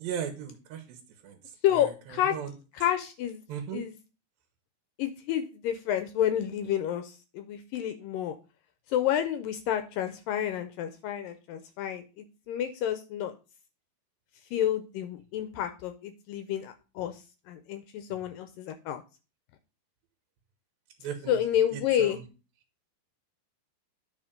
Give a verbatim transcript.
Yeah, I do. Cash is different. So Like I cash don't. cash is Mm-hmm. is it hits different when leaving us. We feel it more. So when we start transferring and transferring and transferring, it makes us not feel the impact of it leaving us and entering someone else's account. So in Definitely. a It's way, um